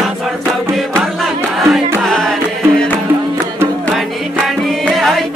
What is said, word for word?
छोड्छौ के भरलाई पारेर कनी कनी है